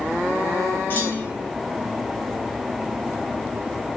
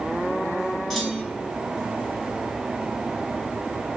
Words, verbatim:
(no speech)